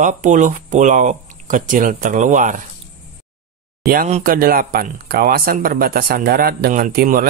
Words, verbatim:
dua puluh pulau kecil terluar. Yang kedelapan, kawasan perbatasan darat dengan Timur